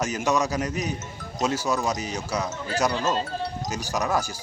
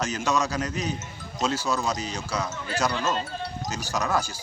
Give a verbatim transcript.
అది ఎంతవరకు అనేది పోలీసు వారు వారి యొక్క విచారణలో తెలుస్తారని ఆశిస్తున్నారు.